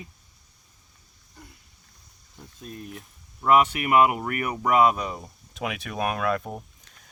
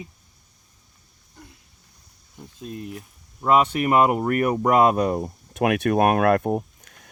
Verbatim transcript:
Let's see, Rossi model Rio Bravo twenty-two long rifle.